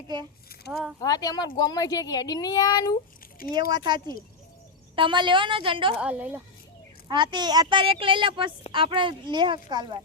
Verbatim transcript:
કે હા હા તે અમાર ગામમાં છે કે હેડી નહીં આવવાનું એ વાત સાચી તમારે લેવાનો ઝંડો હા લઈ લો હા તે અત્યારે એક લઈ લે પછી આપણે લેહ કાલવા